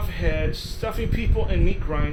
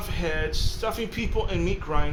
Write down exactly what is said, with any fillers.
heads, stuffing people in meat grinders.